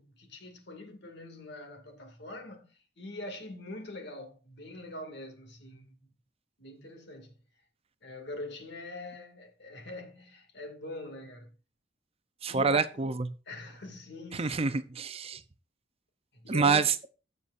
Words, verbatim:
o que tinha disponível, pelo menos na, na plataforma, e achei muito legal, bem legal mesmo, assim, bem interessante. É, o garotinho é, é, é bom, né, cara? E Fora da curva. sim, sim. E assim, Mas